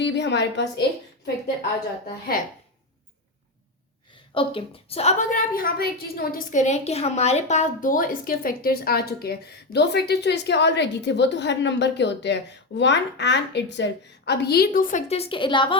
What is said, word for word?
भी हमारे पास एक फैक्टर आ जाता है। Okay okay. सो so, अब अगर आप यहाँ पर एक चीज़ नोटिस करें कि हमारे पास दो इसके फैक्टर्स आ चुके हैं। दो फैक्टर्स जो इसके ऑलरेडी थे वो तो हर नंबर के होते हैं, वन एंड इटसेल्फ। अब ये दो फैक्टर्स के अलावा